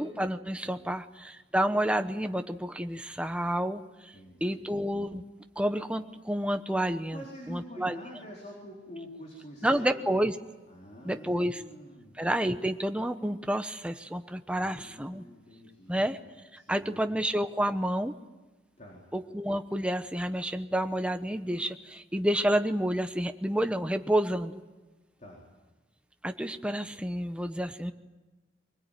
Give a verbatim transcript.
para não ensopar. Dá uma olhadinha, bota um pouquinho de sal e tu cobre com com uma toalhinha, uma toalhinha. Não, depois, depois. Espera aí, tem todo uma um processo, uma preparação, né. Aí tu pode mexer ou com a mão ou com uma colher, assim, vai mexendo, dá uma olhadinha e deixa. E deixa ela de molho, assim, de molho não, repousando. Tá. Aí tu espera assim, vou dizer assim,